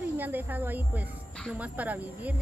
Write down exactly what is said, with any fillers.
Y me han dejado ahí pues nomás para vivir.